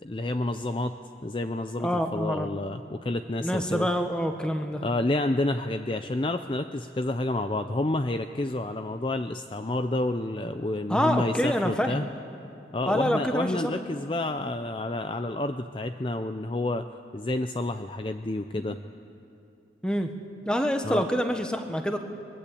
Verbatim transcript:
اللي هي منظمات زي منظمة اه الفضاء اه ولا وكالة ناسا ناسا وكده. بقى اه والكلام من ده. آه ليه عندنا الحاجات دي؟ عشان نعرف نركز في كذا حاجة مع بعض. هم هيركزوا على موضوع الاستعمار ده وال... وإن اه هم اوكي انا يسافروا فاهم. بتاع. اه اه لا لو واحنا كده ماشي واحنا صح. نركز بقى على على الأرض بتاعتنا، وإن هو ازاي نصلح الحاجات دي وكده. امم اه لا يا اسطى لو اه كده ماشي صح، مع كده